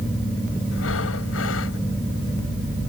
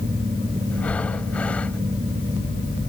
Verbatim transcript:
(no speech)